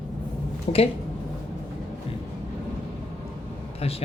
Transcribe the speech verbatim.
오케이? 다시